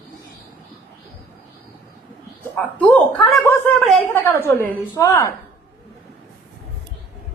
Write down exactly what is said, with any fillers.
তুই ওখানে বসে এবার এইখানে কেন চলে এলি? শোন,